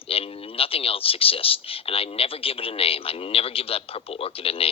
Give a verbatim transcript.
and nothing else exists. And I never give it a name. I never give that purple orchid a name.